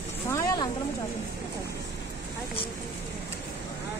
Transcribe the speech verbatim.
हाँ यार अंकल में